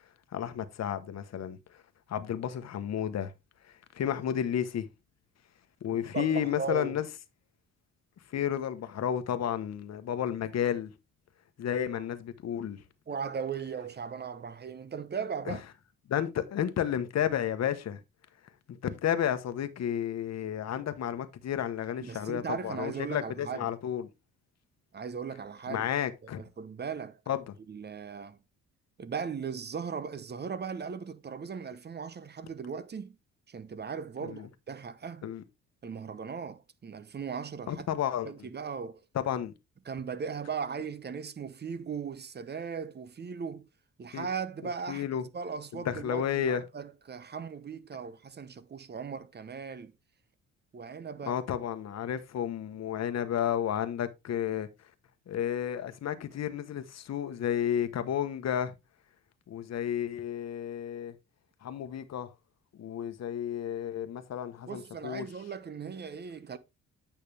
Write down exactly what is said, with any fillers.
على احمد سعد مثلا، عبد الباسط حمودة، في محمود الليثي، رضا وفي مثلا البحراوي. ناس، في رضا البحراوي طبعا، بابا المجال زي ما الناس بتقول. وعدوية وشعبان عبد الرحيم، انت متابع بقى. ده انت انت اللي متابع يا باشا، انت متابع يا صديقي، عندك معلومات كتير عن الاغاني بس الشعبية انت عارف، انا طبعا، او عايز اقول لك شكلك على بتسمع على حاجة. طول. عايز اقول لك على حاجة. معاك. آه، خد بالك. اتفضل. ال- بقى اللي الظاهرة بقى الظاهرة بقى اللي قلبت الترابيزة من ألفين وعشرة لحد دلوقتي، عشان تبقى عارف ال... برضه ده حقها. ال... المهرجانات من ألفين وعشرة اه لحد دلوقتي طبعا. بقى. طبعا. كان بادئها بقى عيل كان اسمه فيجو والسادات وفيلو، في لحد بقى احدث وفيلو بقى الاصوات دلوقتي، الدخلوية. عندك حمو بيكا وحسن شاكوش وعمر كمال اه وعنبه. طبعا عارفهم، وعنبة، وعندك آه، آه، اسماء كتير نزلت السوق زي كابونجا، وزي آه، حمو بيكا، وزي آه، مثلا حسن بص انا عايز اقول شاكوش. لك ان هي ايه،